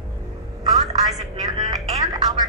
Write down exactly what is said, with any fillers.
Both Isaac Newton and Albert